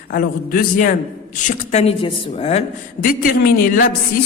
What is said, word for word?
Alors, deuxième شق تاني ديال السؤال, déterminer l'abscisse